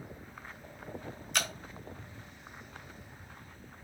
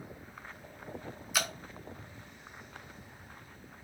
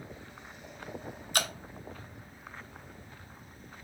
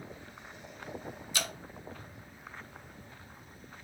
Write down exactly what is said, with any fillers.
(no speech)